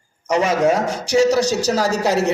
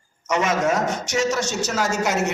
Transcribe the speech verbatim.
ಅವಾಗ ಕ್ಷೇತ್ರ ಶಿಕ್ಷಣಾಧಿಕಾರಿಗೆ